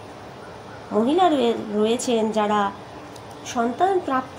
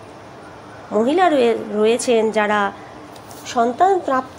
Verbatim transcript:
মহিলা রয়েছেন যারা সন্তান প্রাপ্তি